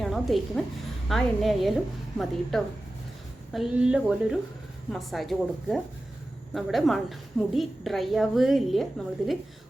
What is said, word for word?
ആണോ തേക്കുന്നത് ആ എണ്ണ ആയാലും മതി കേട്ടോ. നല്ലപോലൊരു മസാജ് കൊടുക്കുക. നമ്മുടെ മൺ മുടി ഡ്രൈ ആവുകയില്ല. നമ്മളിതിൽ